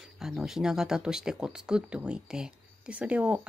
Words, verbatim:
あのひな形としてこう作っておいて、でそれを